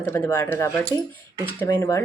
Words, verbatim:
కొంతమంది వాడరు కాబట్టి ఇష్టమైన వాళ్ళు